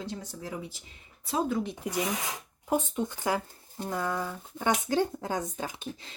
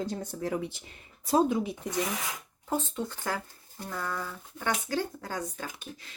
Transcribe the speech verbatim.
będziemy sobie robić co drugi tydzień po stówce na raz gry, raz zdrabki.